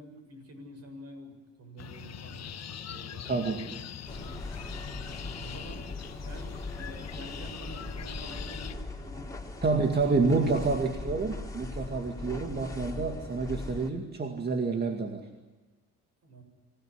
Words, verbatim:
Ülkemin insanlığa o konuda tabii. Tabii tabii mutlaka bekliyorum. Mutlaka bekliyorum. Batman'da sana göstereceğim. Çok güzel yerler de var.